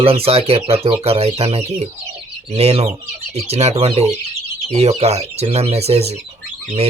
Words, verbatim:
పొలం సాకే ప్రతి ఒక్క రైతన్నకి నేను ఇచ్చినటువంటి ఈ యొక్క చిన్న మెసేజ్ మీ